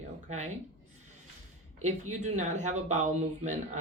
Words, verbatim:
Okay? If you do not have a bowel movement